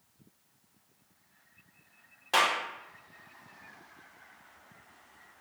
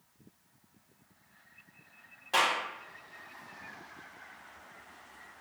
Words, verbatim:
(no speech)